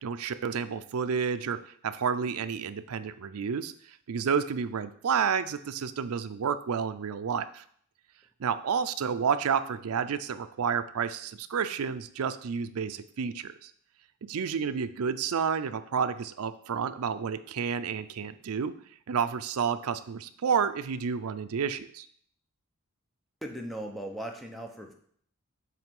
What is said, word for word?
don't show sample footage, or have hardly any independent reviews, because those can be red flags that the system doesn't work well in real life. Now, also watch out for gadgets that require priced subscriptions just to use basic features. It's usually going to be a good sign if a product is upfront about what it can and can't do and offers solid customer support if you do run into issues. Good to know about watching out for